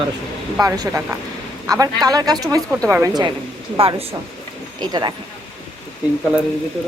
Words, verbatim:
বারোশো টাকা। আবার কালার কাস্টমাইজ করতে পারবেন চাইলে বারোশো। এইটা দেখেন পিঙ্ক কালারের ভিতরে